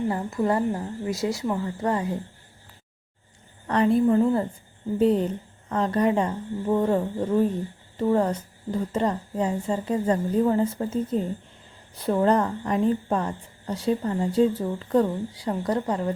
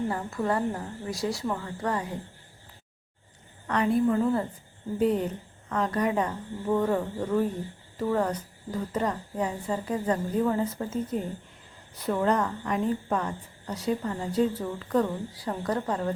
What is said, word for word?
फुलांना विशेष महत्त्व आहे आणि म्हणूनच बेल, आघाडा, बोरं, रुई, तुळस, धोत्रा यांसारख्या जंगली वनस्पतीचे सोळा आणि पाच असे पानाचे जोड करून शंकर पार्वती